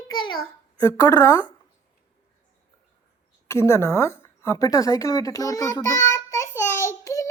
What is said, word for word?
ఎక్కడరా? కిందనా? పెట్టా సైకిల్ పెట్టి ఎట్లా పెడతావు చూద్దాం.